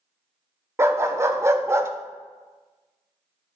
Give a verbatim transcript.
(no speech)